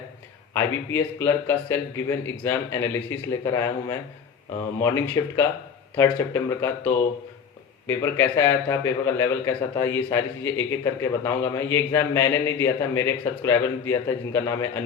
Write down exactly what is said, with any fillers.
IBPS clerk का self given exam analysis लेकर आया हूं मैं, मॉर्निंग शिफ्ट का थर्ड सितंबर का। तो पेपर कैसा आया था, पेपर का लेवल कैसा था, ये सारी चीज़ें एक एक करके बताऊंगा मैं। ये एग्ज़ाम मैंने नहीं दिया था, मेरे एक सब्सक्राइबर ने दिया था जिनका नाम है